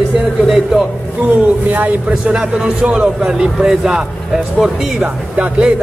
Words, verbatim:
Ieri ti ho detto, tu mi hai impressionato non solo per l'impresa eh, sportiva da atleta,